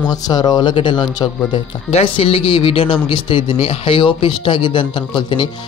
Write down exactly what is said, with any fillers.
ಮೂವತ್ತು ಸಾವಿರ ಒಳಗಡೆ ಲಾಂಚ್ ಆಗ್ಬೋದಾಯ್ತಾ ಗೈಸ್. ಇಲ್ಲಿಗೆ ಈ ವಿಡಿಯೋನ ಮುಗಿಸ್ತಾ ಇದ್ದೀನಿ. ಐ ಹೋಪ್ ಇಷ್ಟ ಆಗಿದೆ ಅಂತ ಅನ್ಕೊಳ್ತೀನಿ.